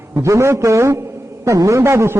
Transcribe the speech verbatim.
ਜਿਵੇਂ ਕਿ ਧੰਨੇ ਦਾ ਵਿਸ਼ੇ